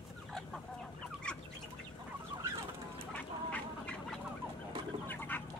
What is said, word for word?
(no speech)